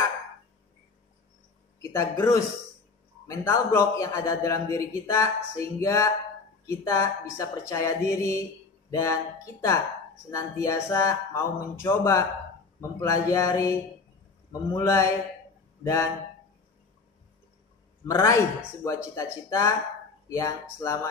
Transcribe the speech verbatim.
kita gerus mental block yang ada dalam diri kita sehingga kita bisa percaya diri dan kita senantiasa mau mencoba, mempelajari, memulai dan meraih sebuah cita-cita yang selama